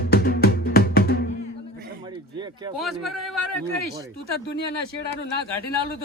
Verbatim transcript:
પાંચ રવિવારે કહીશ તું તો દુનિયાના શેડાનું ના કાઢીને આલું